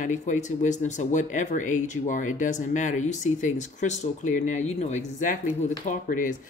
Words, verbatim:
equate to wisdom. So whatever age you are, it doesn't matter. You see things crystal clear now. You know exactly who the culprit is.